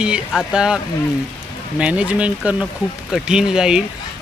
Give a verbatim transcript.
की आता मॅनेजमेंट करणं खूप कठीण जाईल